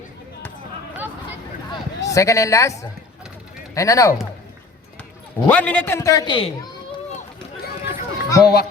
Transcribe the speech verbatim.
Second and last. And ano? one minute and thirty. Bowak.